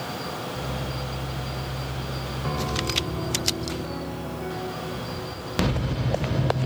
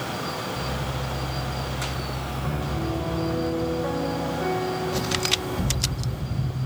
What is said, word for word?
(no speech)